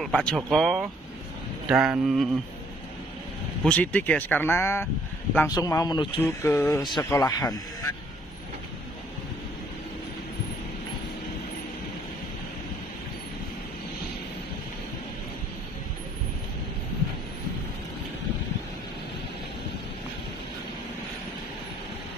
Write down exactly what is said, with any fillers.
Pak Joko dan Bu Siti guys, karena langsung mau menuju ke sekolahan.